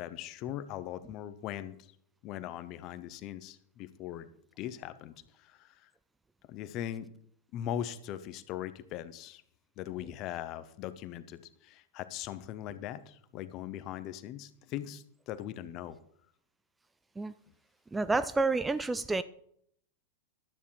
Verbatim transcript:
I'm sure a lot more went went on behind the scenes before this happened. Do you think most of historic events that we have documented had something like that, like going behind the scenes, things that we don't know? Yeah. Now that's very interesting.